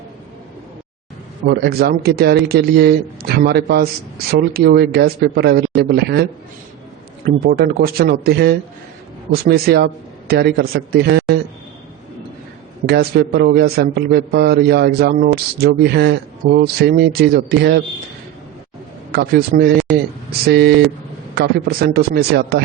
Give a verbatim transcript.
और एग्ज़ाम की तैयारी के लिए हमारे पास सोल्व किए हुए गैस पेपर अवेलेबल हैं। इम्पोर्टेंट क्वेश्चन होते हैं, उसमें से आप तैयारी कर सकते हैं। गैस पेपर हो गया, सैम्पल पेपर या एग्ज़ाम नोट्स जो भी हैं वो सेम ही चीज़ होती है। काफ़ी उसमें से काफ़ी परसेंट उसमें से आता